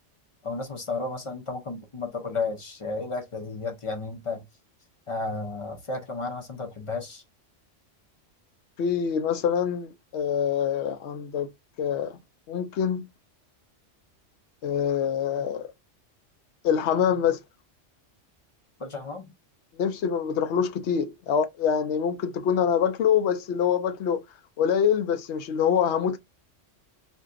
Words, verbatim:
او ناس مستغربه مثلا انت ممكن تكون ما تاكلهاش، ايه الاكله ديت يعني انت؟ آه في اكله معينه مثلا انت ما بتحبهاش؟ في مثلا آه عندك آه ممكن آه الحمام مثلا. بتاكلش حمام؟ نفسي ما بتروحلوش كتير، أو يعني ممكن تكون انا باكله بس اللي هو باكله قليل، بس مش اللي هو هموت